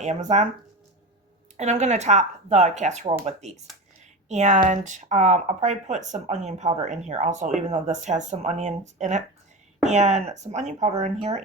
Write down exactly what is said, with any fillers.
Amazon. And I'm going to top the casserole with these. And um, I'll probably put some onion powder in here also, even though this has some onions in it. And some onion powder in here.